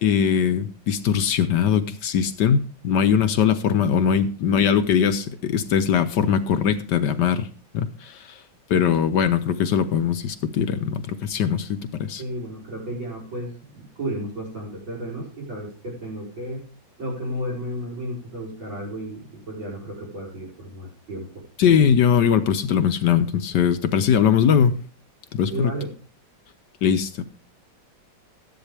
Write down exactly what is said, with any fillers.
eh, distorsionado que existen. No hay una sola forma o no hay, no hay algo que digas, esta es la forma correcta de amar, ¿no? Pero bueno, creo que eso lo podemos discutir en otra ocasión, no sé si te parece. Y bueno, creo que ya pues cubrimos bastante terrenos y sabes que tengo que, tengo que moverme unos minutos a buscar algo y, y pues ya no creo que pueda seguir por más tiempo. Sí, yo igual por eso te lo mencionaba. Entonces, ¿te parece si hablamos luego? ¿Te parece Sí, correcto? vale. Listo.